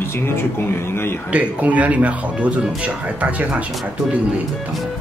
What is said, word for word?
你今天去公园应该也还对，公园里面好多这种小孩，大街上小孩都拎着一个灯笼。